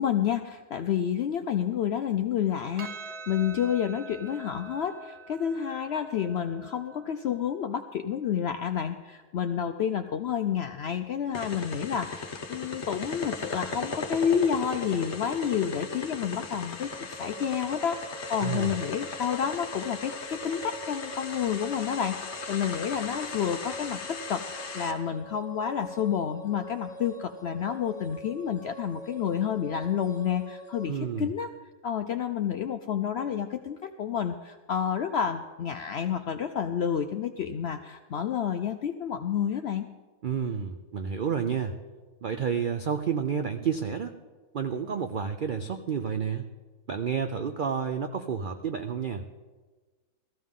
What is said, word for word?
Mình nha, tại vì thứ nhất là những người đó là những người lạ, mình chưa bao giờ nói chuyện với họ hết. Cái thứ hai đó thì mình không có cái xu hướng mà bắt chuyện với người lạ bạn. Mình đầu tiên là cũng hơi ngại, cái thứ hai mình nghĩ là, ừm, cũng thực sự là không có cái lý do gì quá nhiều để khiến cho mình bắt đầu một cái cuộc xã giao hết á. Ờ, thì mình nghĩ đâu đó nó cũng là cái cái tính cách trong con người của mình đó bạn. Thì mình nghĩ là nó vừa có cái mặt tích cực là mình không quá là xô bồ, nhưng mà cái mặt tiêu cực là nó vô tình khiến mình trở thành một cái người hơi bị lạnh lùng nè, hơi bị khép kín Ừm, á. Ờ, cho nên mình nghĩ một phần đâu đó là do cái tính cách của mình, ờ, rất là ngại hoặc là rất là lười trong cái chuyện mà mở lời giao tiếp với mọi người á bạn. ừm, mình hiểu rồi nha. Vậy thì, à, sau khi mà nghe bạn chia sẻ đó, mình cũng có một vài cái đề xuất như vậy nè, bạn nghe thử coi nó có phù hợp với bạn không nha.